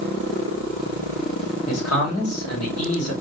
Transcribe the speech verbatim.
His calmness and the ease of